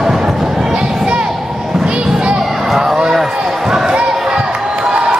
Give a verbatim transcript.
Ahora